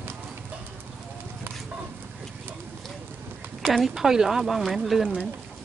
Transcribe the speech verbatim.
การนี้พ่อยล้อบ้างไหมลื่นไหม